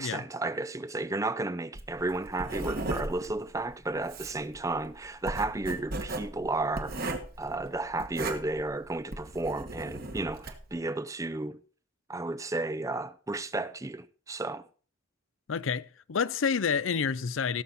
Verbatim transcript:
extent, yeah. I guess you would say. You're not going to make everyone happy regardless of the fact, but at the same time, the happier your people are, uh, the happier they are going to perform and, you know, be able to, I would say, uh, respect you. So. Okay. Let's say that in your society,